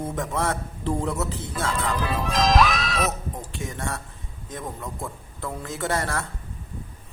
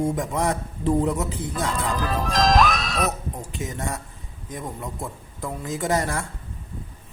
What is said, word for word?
ดูแบบว่าดูแล้วก็ทิ้งอ่ะครับพี่น้องครับโอโอเคนะฮะเนี่ยผมเรากดตรงนี้ก็ได้นะ